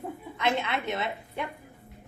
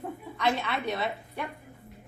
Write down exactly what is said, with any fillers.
Ai ai chịu ấy chắc